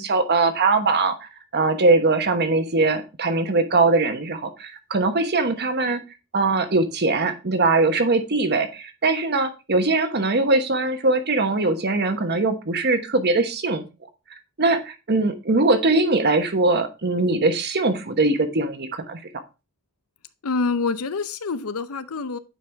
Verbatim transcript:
小呃，排行榜，呃，这个上面那些排名特别高的人的时候，可能会羡慕他们，呃，有钱，对吧？有社会地位。但是呢，有些人可能又会酸说，这种有钱人可能又不是特别的幸福。那，嗯，如果对于你来说，嗯，你的幸福的一个定义可能是什么？嗯，我觉得幸福的话更多